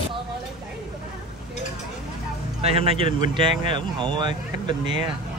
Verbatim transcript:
Đây hôm nay gia đình Quỳnh Trang ủng hộ Khánh Bình nha.